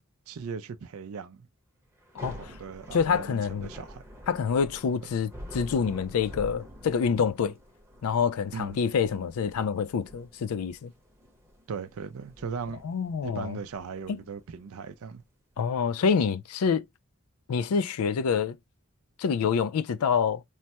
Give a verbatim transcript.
企业去培养。哦，对，就是他可能他可能会出资资助你们这个这个运动队，然后可能场地费什么是他们会负责，嗯、是这个意思？对对对，就让一般的小孩有一个平台这样。哦，所以你是你是学这个这个游泳，一直到